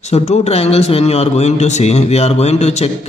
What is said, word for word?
So two triangles when you are going to see, we are going to check